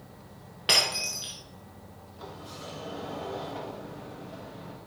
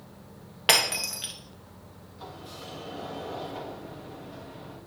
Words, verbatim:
(no speech)